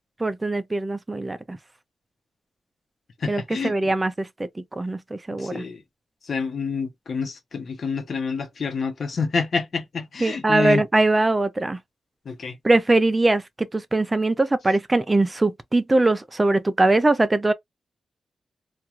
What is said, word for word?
por tener piernas muy largas. Creo que se vería más estético, no estoy segura. Sí. Se- mm, con, es- con unas tremendas piernotas. Sí, a Eh, ver, ahí va otra. ok. ¿Preferirías que tus pensamientos aparezcan en subtítulos sobre tu cabeza? O sea, que todo